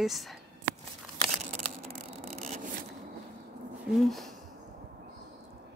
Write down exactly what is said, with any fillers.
guys. Hmm.